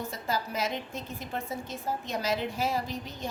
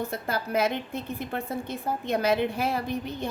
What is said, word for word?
हो सकता है आप मैरिड थे किसी पर्सन के साथ या मैरिड हैं अभी भी, या